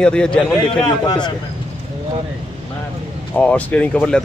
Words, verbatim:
genuine लिखे और steering cover